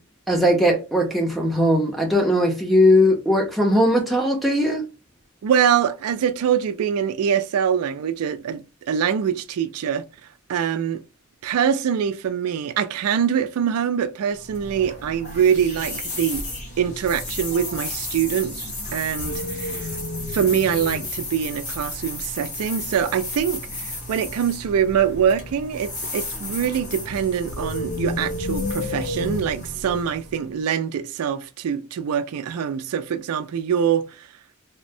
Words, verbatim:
as I get working from home. I don't know if you work from home at all, do you? Well, as I told you, being an E S L language, a, a, a language teacher, um, personally for me, I can do it from home, but personally, I really like the interaction with my students. And for me, I like to be in a classroom setting. So I think when it comes to remote working, it's it's really dependent on your actual profession. Like some, I think, lend itself to to working at home. So for example, you're